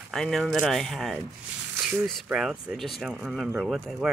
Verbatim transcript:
I know that I had two sprouts. I just don't remember what they were.